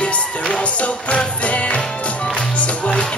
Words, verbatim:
They're all so perfect, so I